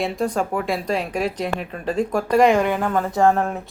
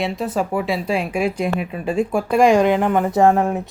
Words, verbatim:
ఎంతో సపోర్ట్ ఎంతో ఎంకరేజ్ చేసినట్టు ఉంటుంది. కొత్తగా ఎవరైనా మన ఛానల్ని